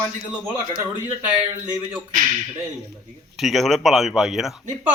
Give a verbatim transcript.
ਪੰਜ ਕਿਲੋ ਬੋਲਾ ਘਟਾ ਥੋੜੀ ਜਿਹੀ ਟਾਇਰ ਲੈਵੇ ਚ ਔਖੀ ਹੁੰਦੀ ਖੜਿਆ ਨਹੀਂ ਜਾਂਦਾ ਠੀਕ ਹੈ ਠੀਕ ਹੈ ਥੋੜੇ ਭਲਾ ਵੀ ਪਾ ਗਈ ਹੈ ਨਾ ਨਹੀਂ